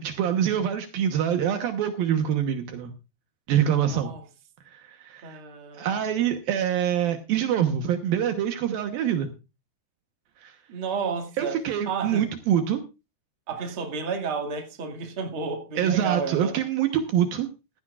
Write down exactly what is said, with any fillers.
Tipo, ela desenhou vários pintos. Ela, ela acabou com o livro do condomínio, entendeu? De reclamação. Nossa. Aí, é... e de novo, foi a primeira vez que eu vi ela na minha vida. Nossa. Eu fiquei ah, muito puto. A pessoa bem legal, né? Que sua amiga chamou. Bem Exato. Legal, eu fiquei muito puto.